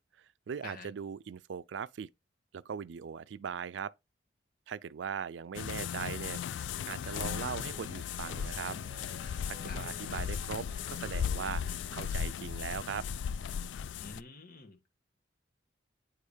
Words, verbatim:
หรืออาจจะอาดูอินโฟกราฟิกแล้วก็วิดีโออธิบายครับถ้าเกิดว่ายังไม่แน่ใจเนี่ยอาจจะลองเล่าให้คนอื่นฟังนะครับถ้าคุณมาอครับธิบายได้ครบก็แสดงว่าเข้าใจจริงแล้วครับอืม